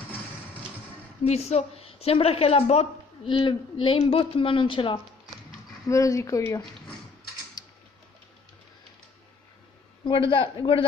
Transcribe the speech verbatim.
Visto, sembra che la bot, l'aimbot ma non ce l'ha, ve lo dico io. Guarda, guarda.